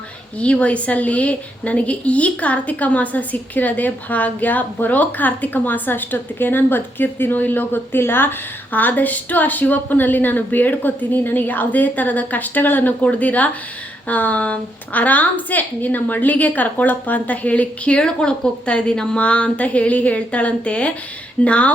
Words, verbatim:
ಈ ವಯಸ್ಸಲ್ಲಿ ನನಗೆ ಈ ಕಾರ್ತಿಕ ಮಾಸ ಸಿಕ್ಕಿರೋದೇ ಭಾಗ್ಯ. ಬರೋ ಕಾರ್ತಿಕ ಮಾಸ ಅಷ್ಟೊತ್ತಿಗೆ ನಾನು ಬದುಕಿರ್ತೀನೋ ಇಲ್ಲೋ ಗೊತ್ತಿಲ್ಲ. ಆದಷ್ಟು ಆ ಶಿವಪ್ಪನಲ್ಲಿ ನಾನು ಬೇಡ್ಕೊತೀನಿ, ನನಗೆ ಯಾವುದೇ ಥರದ ಕಷ್ಟಗಳನ್ನು ಕೊಡ್ದಿರ ಆರಾಮ್ಸೆ ನಿನ್ನ ಮಡ್ಲಿಗೆ ಕರ್ಕೊಳ್ಳಪ್ಪ ಅಂತ ಹೇಳಿ ಕೇಳ್ಕೊಳಕ್ಕೆ ಹೋಗ್ತಾ ಇದ್ದೀನಮ್ಮ ಅಂತ ಹೇಳಿ ಹೇಳ್ತಾಳಂತೆ. ನಾವು